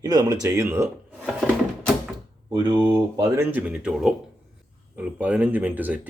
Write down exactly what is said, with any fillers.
ഇനി നമ്മൾ ചെയ്യുന്നത് ഒരു പതിനഞ്ച് മിനിറ്റോളം ഒരു പതിനഞ്ച് മിനിറ്റ് സെറ്റ്